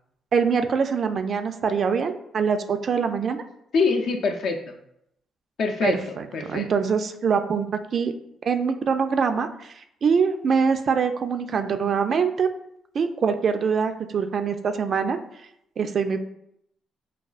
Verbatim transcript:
El miércoles en la mañana estaría bien, a las ocho de la mañana. Sí, sí, perfecto. Perfecto, perfecto. perfecto. Entonces lo apunto aquí en mi cronograma y me estaré comunicando nuevamente. Y cualquier duda que surja en esta semana, estoy muy